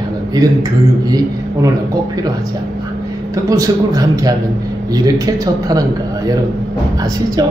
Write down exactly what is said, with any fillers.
하는 이런 교육이 오늘은 꼭 필요하지 않나. 덕분 스쿨과 함께하면 이렇게 좋다는 거 여러분 아시죠?